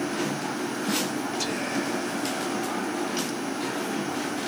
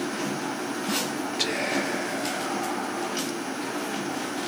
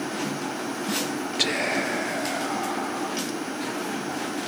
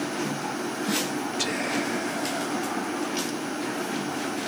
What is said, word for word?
down.